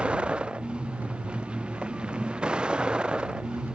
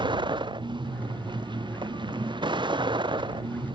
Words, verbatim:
(no speech)